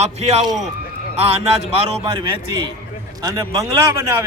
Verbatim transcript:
માફિયાઓ આ અનાજ બારોબાર વેચી અને બંગલા બનાવે